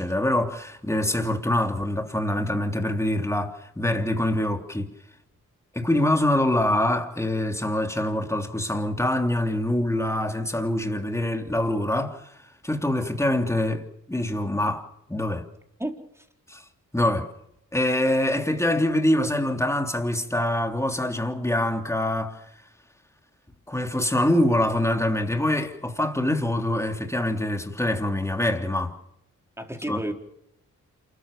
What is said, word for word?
eccetera, però devi essere fortunato fonda- fondamentalmente per vederla verde con i tuoi occhi. E quindi quando sono andato là, eh, siamo- ci hanno portato su questa montagna, nel nulla, senza luci, per vedere l'aurora. A un certo punto effettivamente io dicevo, ma dov'è? Dov'è? E effettivamente io vedevo, sai, in lontananza questa cosa, diciamo, bianca, come fosse una nuvola fondamentalmente. Poi ho fatto le foto e effettivamente sul telefono veniva verde, ma... Ah, perché poi